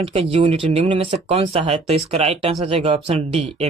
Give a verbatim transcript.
का यूनिट निम्न में से कौन सा है? तो इसका राइट आंसर जाएगा ऑप्शन डी।